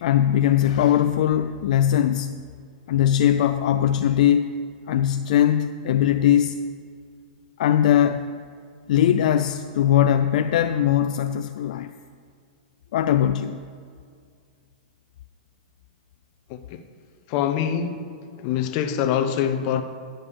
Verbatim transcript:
and becomes a powerful lessons and the shape of opportunity and strength abilities and the lead us toward a better more successful life. What about you? Okay. For me, mistakes are also important